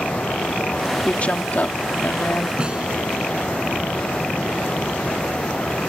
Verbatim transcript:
He jumped up and ran.